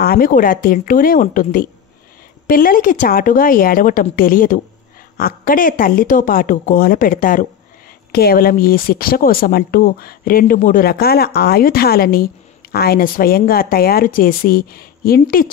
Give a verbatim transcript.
ఆమె కూడా తింటూనే ఉంటుంది. పిల్లలకి చాటుగా ఏడవటం తెలియదు. అక్కడే తల్లితో పాటు గోల పెడతారు. కేవలం ఈ శిక్ష కోసమంటూ రెండు మూడు రకాల ఆయుధాలని ఆయన స్వయంగా తయారు చేసి ఇంటి